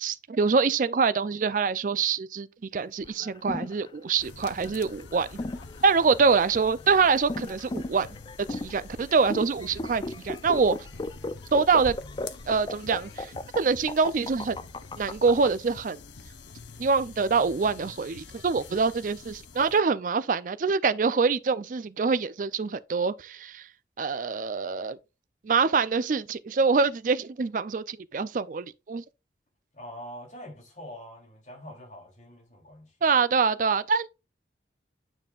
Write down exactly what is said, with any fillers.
比如说一千块的东西对他来说实质体感是一千块还是五十块还是五万，但如果对我来说，对他来说可能是五万的体感，可是对我来说是五十块体感，那我收到的呃怎么讲，可能心中其实很难过或者是很希望得到五万的回礼，可是我不知道这件事情，然后就很麻烦啊，就是感觉回礼这种事情就会衍生出很多呃麻烦的事情，所以我会直接跟对方说，请你不要送我礼物。哦，这样也不错啊，你们讲好就好，其实没什么关系。对啊，对啊，对啊，但